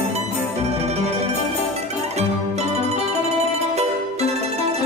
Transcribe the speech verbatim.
(no speech)